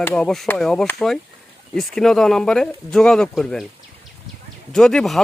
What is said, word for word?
অবশ্যই অবশ্যই স্ক্রিনে দেওয়া নাম্বারে যোগাযোগ করবেন। যদি ভালো